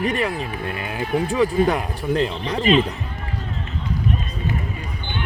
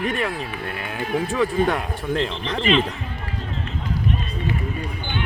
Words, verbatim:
희대 형님, 네, 공 주워준다. 좋네요. 마루입니다.